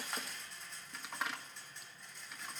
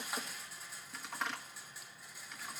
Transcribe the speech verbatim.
(no speech)